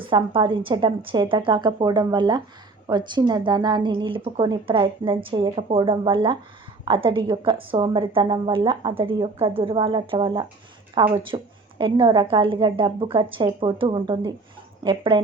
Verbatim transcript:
సంపాదించడం చేత కాకపోవడం వల్ల, వచ్చిన ధనాన్ని నిలుపుకొని ప్రయత్నం చేయకపోవడం వల్ల, అతడి యొక్క సోమరితనం వల్ల, అతడి యొక్క దుర్వాలట్ల వల్ల కావచ్చు. ఎన్నో రకాలుగా డబ్బు ఖర్చు అయిపోతూ ఉంటుంది. ఎప్పుడైనా